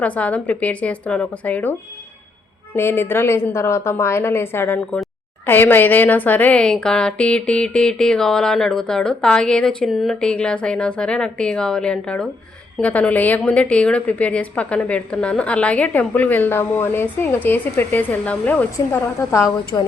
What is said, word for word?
ప్రసాదం ప్రిపేర్ చేస్తున్నాను ఒక సైడు. నేను నిద్ర లేచిన తర్వాత మా ఆయన లేసాడు అనుకోండి, టైం ఐదైనా సరే ఇంకా టీ టీ టీ టీ కావాలా అని అడుగుతాడు. తాగేదో చిన్న టీ గ్లాస్ అయినా సరే నాకు టీ కావాలి అంటాడు. ఇంకా తను లేయకముందే టీ కూడా ప్రిపేర్ చేసి పక్కన పెడుతున్నాను. అలాగే టెంపుల్కి వెళ్దాము అనేసి ఇంకా చేసి పెట్టేసి వెళ్దాంలే, వచ్చిన తర్వాత తాగొచ్చు అని.